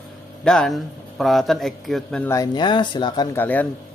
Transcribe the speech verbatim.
Dan peralatan equipment lainnya silakan kalian